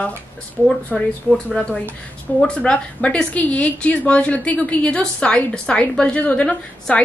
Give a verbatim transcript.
sport sorry sports bra तो है sports bra, but इसकी ये एक चीज बहुत अच्छी लगती है क्योंकि ये जो साइड साइड बल्जेस होते हैं ना, साइड